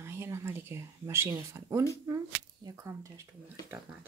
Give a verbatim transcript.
Hier nochmal die Maschine von unten. Hier kommt der Stummfiltermat